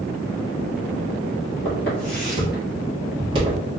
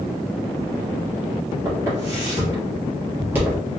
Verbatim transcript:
(no speech)